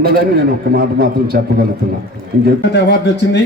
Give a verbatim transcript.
ఉన్నదని నేను ఒక మాట మాత్రం చెప్పగలుగుతున్నా. అవార్డు వచ్చింది.